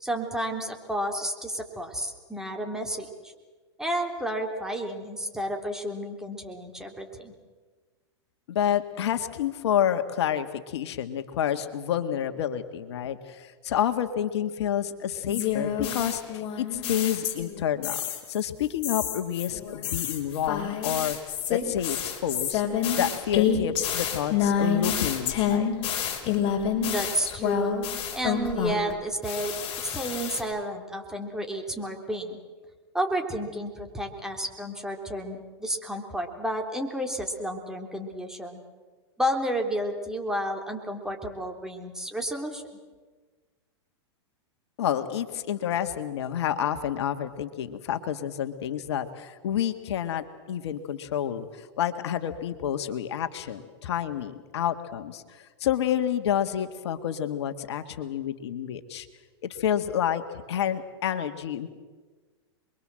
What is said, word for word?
Sometimes a pause is just a pause, not a message. And clarifying instead of assuming can change everything. But asking for clarification requires vulnerability, right? So overthinking feels safer Zero, because it one, stays internal. So speaking up risks being wrong five, or, let's say, six, exposed. seven, That fear eight, keeps the thoughts nine, looping inside. ten, eleven, That's true. twelve And o'clock. yet, stay, staying silent often creates more pain. Overthinking protects us from short term discomfort but increases long term confusion. Vulnerability, while uncomfortable, brings resolution. Well, it's interesting though how often overthinking focuses on things that we cannot even control, like other people's reaction, timing, outcomes. So rarely does it focus on what's actually within reach. It feels like an energy